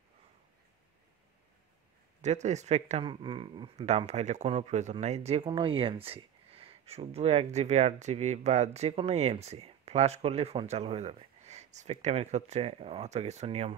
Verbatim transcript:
যেহেতু স্পেকট্রাম ডাম ফাইলে কোনো প্রয়োজন নাই, যে কোনো ইএমসি শুধু এক জিবি আট জিবি বা যে কোনো ইএমসি ফ্লাশ করলে ফোন চালু হয়ে যাবে। স্পেকট্রামের ক্ষেত্রে অত কিছু নিয়ম